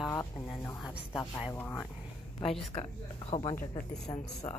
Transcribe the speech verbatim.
shop, and then they'll have stuff I want. I just got a whole bunch of fifty cent stuff.